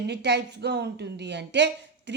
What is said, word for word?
ఎన్ని టైప్స్గా ఉంటుంది అంటే